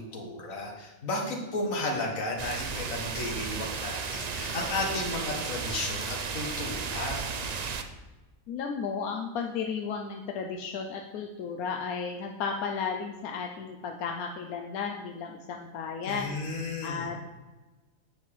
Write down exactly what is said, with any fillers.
kultura. Bakit po mahalaga na ipinagdiriwang natin ang ating mga tradisyon at kultura? Alam mo, ang pagdiriwang ng tradisyon at kultura ay nagpapalalim sa ating pagkakakilanlan bilang isang bayan. Hmm, at